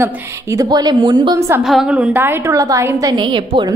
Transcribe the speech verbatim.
ഇതുപോലെ മുൻപും സംഭവങ്ങൾ ഉണ്ടായിട്ടുള്ളതായും തന്നെ എപ്പോഴും